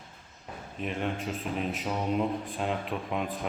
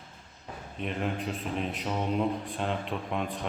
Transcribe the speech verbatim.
yerdən kürsülü inşa olunub. Sənəd torpağını çıxarıb